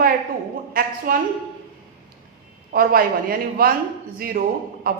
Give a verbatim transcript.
by two x one और Y one, यानी one zero अब